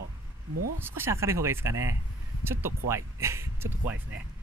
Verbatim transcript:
もう少し明るい方がいいですかね。ちょっと怖いちょっと怖いですね。